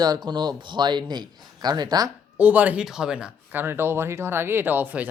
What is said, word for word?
দেওয়ার কোনো ভয় নেই, কারণ এটা ওভারহিট হবে না, কারণ এটা ওভারহিট হওয়ার আগে এটা অফ হয়ে যাবে।